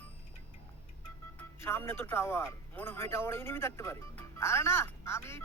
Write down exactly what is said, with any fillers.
সামনে তো টাওয়ার, মনে হয় টাওয়ারে এনিমি থাকতে পারে। আরে না, আমি